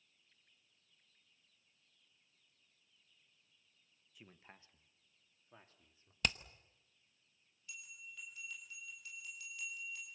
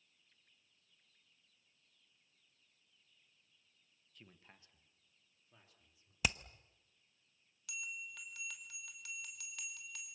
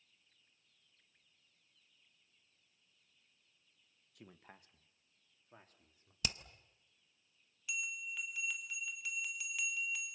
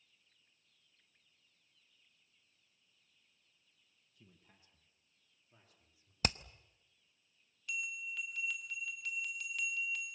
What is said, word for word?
She went past me, flashed me, smiled.